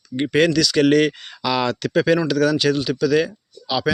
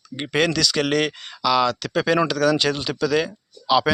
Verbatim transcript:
ఈ పెన్ తీసుకెళ్ళి ఆ తిప్పే పెన్ ఉంటుంది కదండి, చేతులు తిప్పేదే, ఆ పెన్